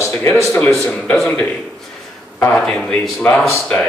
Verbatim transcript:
To get us to listen, doesn't he? But in these last days,